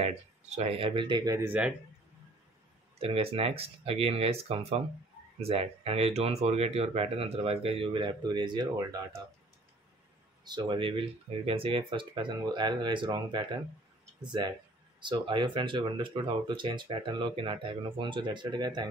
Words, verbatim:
Z. So I, I will take the Z. Then guys next again guys confirm Z, and guys don't forget your pattern, otherwise guys you will have to erase your old data. So we will, you can see guys first pattern was L, guys wrong pattern Z. So I hope friends you have understood how to change pattern lock in our Technophone. So that's it guys. Thank